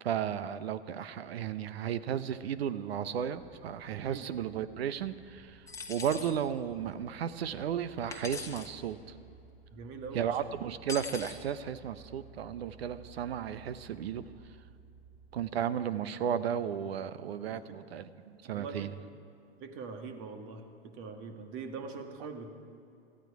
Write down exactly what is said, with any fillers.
فلو ك- ح- يعني هيتهز في ايده العصاية فهيحس بالفايبريشن، وبرضه لو ما ما حسش قوي فهيسمع الصوت. جميل قوي يعني ما لو شاء عنده الله. مشكلة في الإحساس هيسمع الصوت، لو عنده مشكلة في السمع هيحس بإيده. كنت عامل المشروع ده و- وبعته تقريبا والله سنتين. فكرة رهيبة، والله فكرة رهيبة. دي ده مشروع التخرج